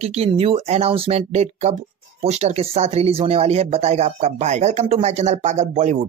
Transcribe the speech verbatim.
की, की new announcement date कब पोस्टर के साथ रिलीज होने वाली है बताएगा आपका भाई। वेलकम टू माय चैनल पागल बॉलीवुड।